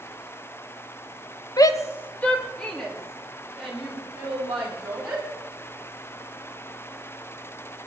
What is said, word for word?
Mister Penis, can you fill my donut?